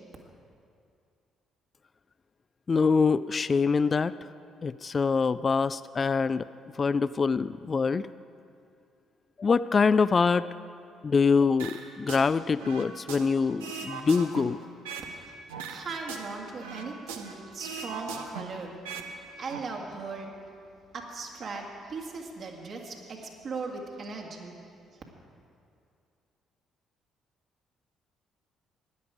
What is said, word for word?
No shame in that. It's a vast and wonderful world. What kind of art do you gravitate towards when you do go? I'm drawn to anything with strong color. I love bold, abstract pieces that just explode with energy.